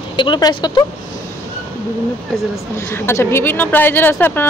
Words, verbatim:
এগুলো প্রাইস কত? বিভিন্ন প্রাইজের আছে। আচ্ছা বিভিন্ন প্রাইজের আছে, আপনারা